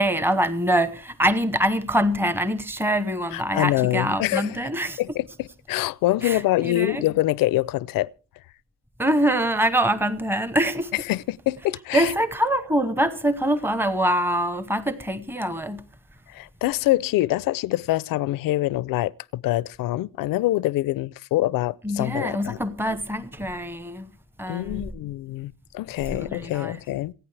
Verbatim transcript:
And I was like, no, I need I need content. I need to show everyone that I, I actually know. get out of London. One thing about you, you know? You're gonna get your content. Uh-huh, I got my content. They're so colourful. The birds are so colourful. I was like, wow, if I could take you, I would. That's so cute. That's actually the first time I'm hearing of like a bird farm. I never would have even thought about something Yeah, it like was like that. a bird sanctuary. Um, Mm, okay, It was really okay, nice. okay.